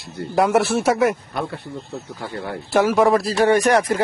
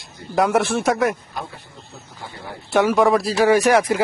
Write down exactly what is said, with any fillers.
দাম দরের সুযোগ থাকবে? হালকা সুযোগ তো একটু থাকে ভাই। চলুন পরবর্তী যেটা রয়েছে আজকের